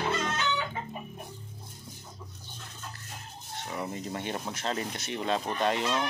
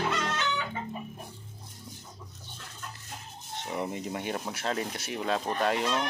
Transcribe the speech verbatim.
So medyo mahirap magsalin kasi wala po tayong